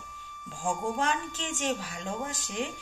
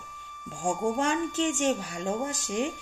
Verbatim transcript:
ভগবানকে যে ভালোবাসে